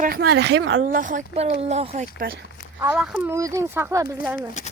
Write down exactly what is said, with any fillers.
Rahmanirrahim. Allahu akbar, Allahu akbar. Allah'ım uyudun sakla bizlerle.